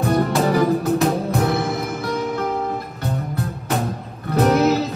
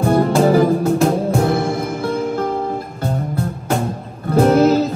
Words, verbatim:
(no speech)